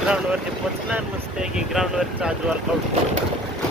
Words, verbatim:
ग्राउंडवरती पोचणार मस्त की ग्राउंडवरचा आज वर्कआउट